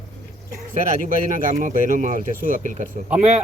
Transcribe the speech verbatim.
Sir આજુબાજુના ગામમાં ભયનો માહોલ છે, શું અપીલ કરશો? અમે